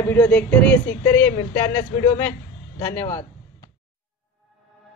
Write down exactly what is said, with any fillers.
Video देखते रहिए, सीखते रहिए। मिलते हैं नेक्स्ट वीडियो में। धन्यवाद।